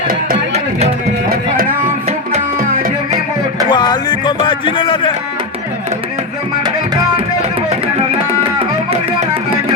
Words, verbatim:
waa lii combat jinne la de